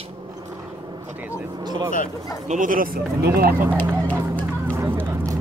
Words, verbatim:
어떻게 했어요? 초밥 너무 들었어. 너무 아팠다.